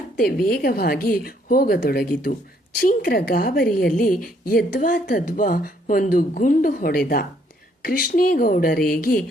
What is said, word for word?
ಮತ್ತೆ ವೇಗವಾಗಿ ಹೋಗತೊಡಗಿತು. ಚಿಂಕ್ರ ಗಾಬರಿಯಲ್ಲಿ ಯದ್ವಾ ತದ್ವಾ ಒಂದು ಗುಂಡು ಹೊಡೆದ. ಕೃಷ್ಣೇಗೌಡರೇಗಿ